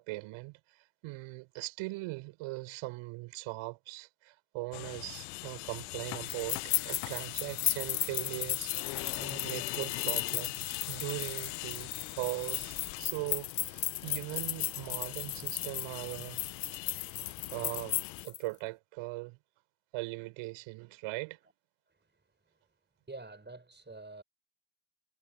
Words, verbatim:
payment. Mm, still, uh, some shops owners uh, complain about uh, transaction failures and network problems during the calls. So even modern system have uh, a protocol uh, limitations, right? Yeah, that's uh,